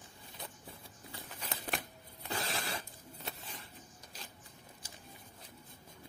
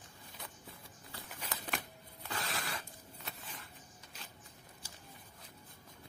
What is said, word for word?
(no speech)